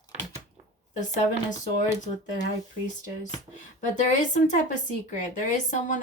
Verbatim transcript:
The Seven of Swords with the High Priestess. But there is some type of secret. There is someone